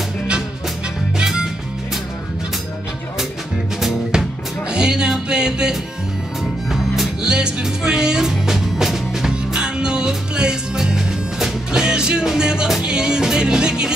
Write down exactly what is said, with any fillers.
Hey now baby, let's be friends. I know a place where pleasure never ends. Baby, look at